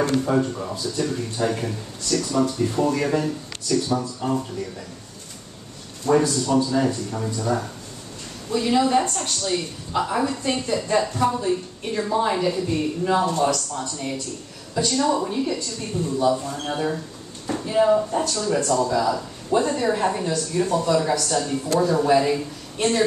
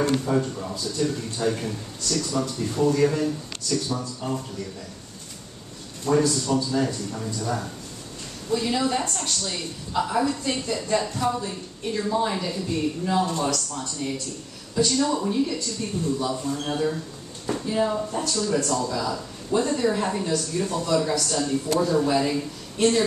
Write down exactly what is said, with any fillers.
Photographs are typically taken six months before the event, six months after the event. Where does the spontaneity come into that? Well, you know, that's actually, I would think that, that probably in your mind there could be not a lot of spontaneity. But you know what, when you get two people who love one another, you know, that's really what it's all about. Whether they're having those beautiful photographs done before their wedding, in their